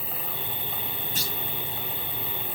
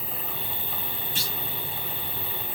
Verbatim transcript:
(no speech)